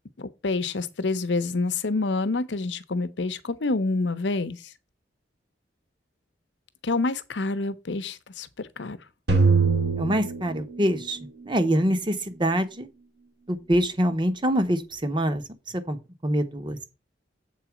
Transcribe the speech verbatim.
O peixe as três vezes na semana que a gente come peixe, comer uma vez que é o mais caro, é o peixe, tá super caro. É o mais caro é o peixe? É, e a necessidade do peixe realmente é uma vez por semana, você não precisa com comer duas.